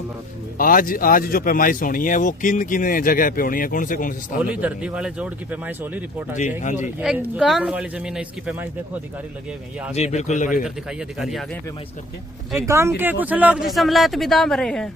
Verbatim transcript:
आज आज जो पैमाइश होनी है वो किन किन जगह पे होनी है, कौन से कौन से स्थान? ओली धरती वाले जोड़ की पैमाइश ओली रिपोर्ट आ जाएगी। हाँ जी, एक गांव वाली जमीन है, इसकी पैमाइश देखो अधिकारी लगे हुए हैं। जी बिल्कुल लगे हुए, दिखाइए अधिकारी आ गए पैमाइश करके। एक गांव के कुछ लोग जिसम लात विदा भरे हैं।